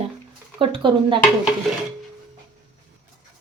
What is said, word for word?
Cut करून दाखवते.